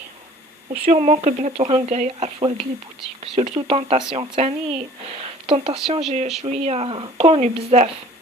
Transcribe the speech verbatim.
وسيغمون كو بنات راهم كاع يعرفوا هاد لي بوتيك سورتو طونطاسيون تاني طونطاسيون جي شويه كوني بزاف